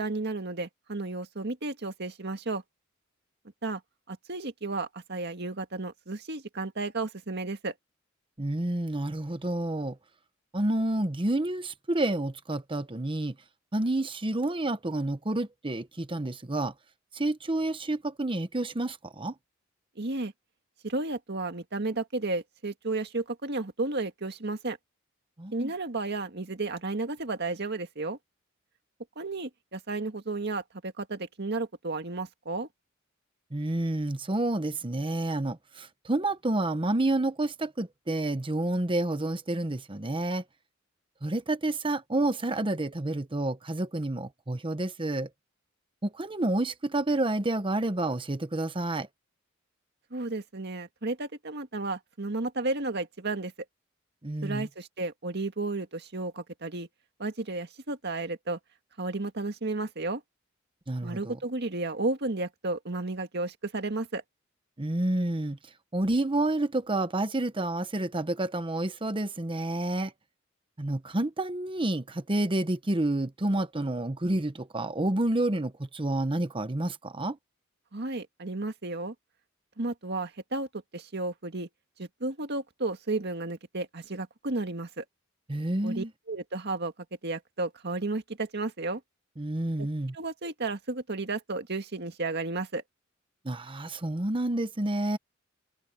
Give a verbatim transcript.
担になるので、歯の様子を見て調整しましょう。また、暑い時期は朝や夕方の涼しい時間帯がおすすめです。うーん、なるほど。あの、牛乳スプレーを使った後に、葉に白い跡が残るって聞いたんですが、成長や収穫に影響しますか？いえ、白い跡は見た目だけで成長や収穫にはほとんど影響しません。気になある場合は水で洗い流せば大丈夫ですよ。他に野菜の保存や食べ方で気になることはありますか？うーん、そうですね。あの、トマトは甘みを残したくって常温で保存してるんですよね。取れたてさをサラダで食べると家族にも好評です。他にも美味しく食べるアイデアがあれば教えてください。そうですね。取れたてトマトはそのまま食べるのが一番です。スライうん。スしてオリーブオイルと塩をかけたり、バジルやシソと和えると香りも楽しめますよ。なるほど。丸ごとグリルやオーブンで焼くと旨味が凝縮されます。うーん。オリーブオイルとかバジルと合わせる食べ方も美味しそうですね。あの、簡単に家庭でできるトマトのグリルとかオーブン料理のコツは何かありますか？はい、ありますよ。トマトはヘタを取って塩を振り、じゅっぷんほど置くと水分が抜けて味が濃くなります。へオリーえ。ブオイルとハーブをかけて焼くと香りも引き立ちますよ。うん焼きうん。色がついたらすぐ取り出すとジューシーに仕上がります。ああ、そうなんですね。